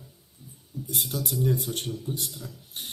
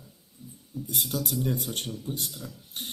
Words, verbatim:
Ситуация меняется очень быстро.